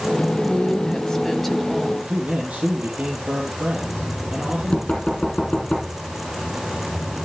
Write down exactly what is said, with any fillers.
Who had spent it all. Who then soon became firm friends, and often